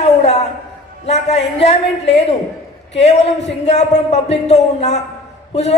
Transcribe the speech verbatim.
కూడా నాకు ఆ ఎంజాయ్మెంట్ లేదు. కేవలం సింగాపురం పబ్లిక్తో ఉన్న